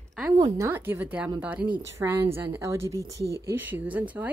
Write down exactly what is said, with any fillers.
I will not give a damn about any trans and L G B T issues until I